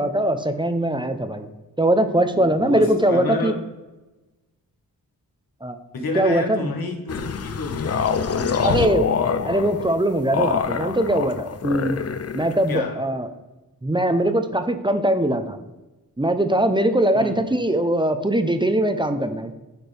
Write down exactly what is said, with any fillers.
था और सेकंड में आया था भाई। क्या हुआ था फर्स्ट वाला ना, मेरे को क्या हुआ था कि क्या हुआ था, अरे अरे वो प्रॉब्लम हो गया था ना। तो क्या हुआ था, मैं तब मैं मेरे को काफी कम टाइम मिला था। मैं जो था मेरे को लगा नहीं था कि पूरी डिटेलिंग में काम करना है।